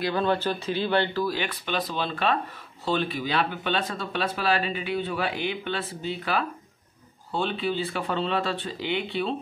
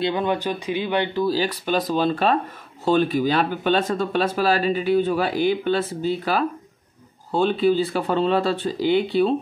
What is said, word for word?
given बच्चों three by two x plus one का whole cube, यहाँ पे प्लस है तो प्लस वाला आइडेंटिटी यूज होगा, ए प्लस बी का होल क्यूब जिसका फॉर्मूला था ए क्यू